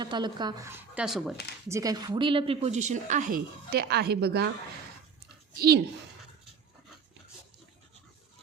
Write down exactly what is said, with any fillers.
आलं का? त्यासोबत जे काही पुढील प्रिपोजिशन आहे ते आहे बघा इन.